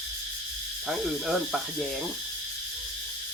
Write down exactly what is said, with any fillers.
ทางอื่นเอิ้นปลาแขยง